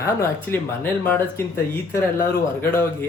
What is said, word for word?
ನಾನು ಆಕ್ಚುಲಿ ಮನೇಲಿ ಮಾಡೋದ್ಕಿಂತ ಈ ತರ ಎಲ್ಲಾರು ಹೊರಗಡೆ ಹೋಗಿ